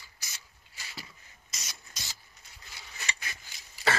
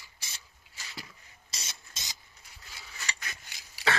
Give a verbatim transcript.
(no speech)